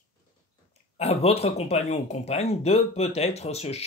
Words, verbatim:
à votre compagnon ou compagne de peut-être se